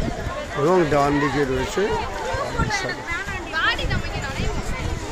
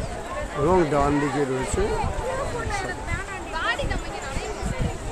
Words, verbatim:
এবং ডান দিকে রয়েছে